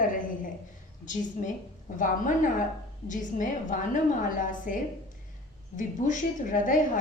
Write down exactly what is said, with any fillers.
कर रहे हैं, जिसमें वामन जिसमें वानमाला से विभूषित हृदय